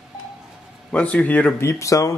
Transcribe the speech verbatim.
Once you hear a beep sound,